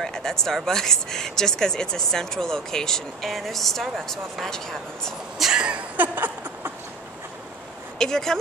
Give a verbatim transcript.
at that Starbucks just because it's a central location. And there's a Starbucks off Magic Happens. If you're coming